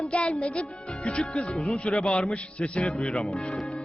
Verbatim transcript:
gelmedi. Küçük kız uzun süre bağırmış, sesini duyuramamıştı.